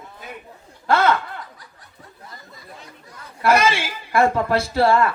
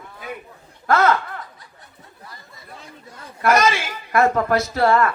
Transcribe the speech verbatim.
కాదప్ప first